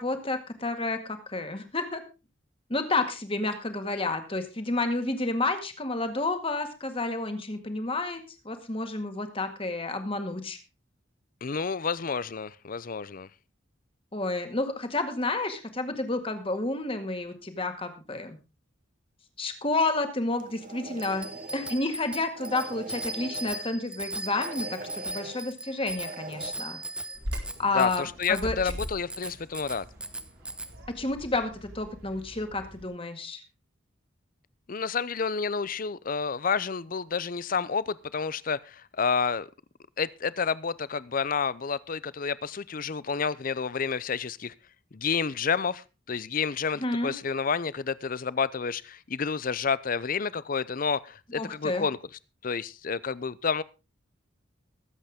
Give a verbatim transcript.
Работа, которая как, э, ну, так себе, мягко говоря. То есть, видимо, они увидели мальчика молодого, сказали: "Ой, ничего не понимает, вот сможем его так и обмануть". Ну, возможно, возможно. Ой, ну, хотя бы, знаешь, хотя бы ты был как бы умным, и у тебя как бы школа, ты мог действительно, не ходя туда, получать отличные оценки за экзамены, так что это большое достижение, конечно. Да, то, А, что я как бы туда ч работал, я, в принципе, этому рад. А чему тебя вот этот опыт научил, как ты думаешь? Ну, на самом деле он меня научил, э, важен был даже не сам опыт, потому что, а, эт эта работа, как бы, она была той, которую я, по сути, уже выполнял, к примеру, во время всяческих гейм-джемов. То есть гейм-джем- это такое Мгм. соревнование, когда ты разрабатываешь игру за сжатое время какое-то, но это Ух как бы ты. конкурс. То есть, э, как бы там